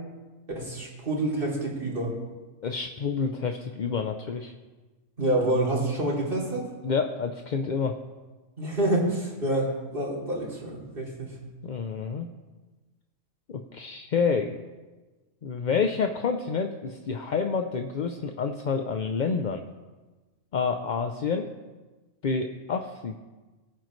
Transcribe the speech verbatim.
Es sprudelt heftig über. Es sprudelt heftig über, natürlich. Jawohl, hast du schon mal getestet? Ja, als Kind immer. Ja, da, da liegt's schon, richtig. Mhm. Okay. Welcher Kontinent ist die Heimat der größten Anzahl an Ländern? A. Asien, B. Afri